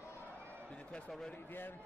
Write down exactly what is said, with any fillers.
Did you test already, Deanne?